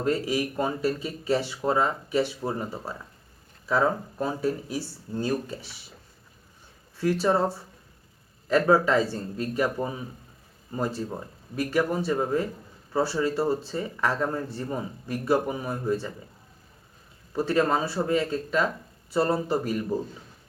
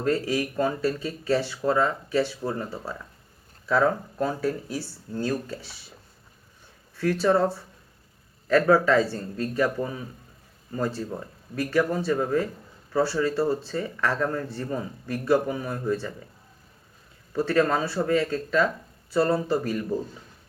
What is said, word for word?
হবে এই কন্টেন্টকে ক্যাশ করা, ক্যাশ পরিণত করা, কারণ content is new cash. Future of advertising, বিজ্ঞাপনময় জীবন। বিজ্ঞাপন যেভাবে প্রসারিত হচ্ছে, আগামীর জীবন বিজ্ঞাপনময় হয়ে যাবে। প্রতিটা মানুষ হবে এক একটা চলন্ত বিলবোর্ড।